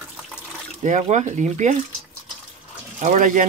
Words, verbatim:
de agua limpia. Ahora ya